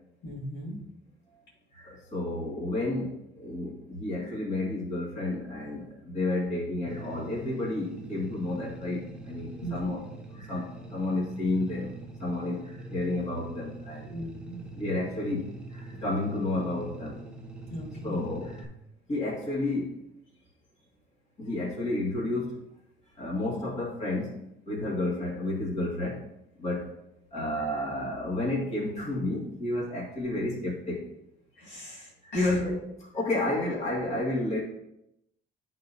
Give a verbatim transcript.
Mm-hmm. So when uh, he actually met his girlfriend and they were dating and all, everybody came to know that, right? I mean, someone, some, someone is seeing them, someone is hearing about them, and we are actually coming to know about them. Okay. So he actually he actually introduced uh, most of the friends with her girlfriend with his girlfriend, but uh, when it came to me, he was actually very skeptic. He was like, okay, I will, I will, I will let